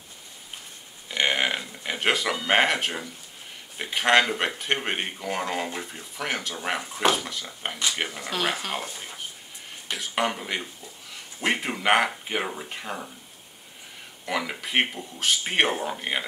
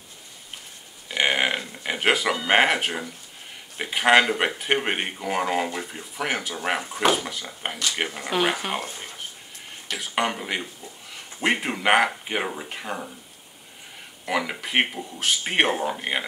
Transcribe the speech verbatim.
And, and just imagine the kind of activity going on with your friends around Christmas and Thanksgiving and around mm-hmm. holidays. It's unbelievable. We do not get a return on the people who steal on the internet.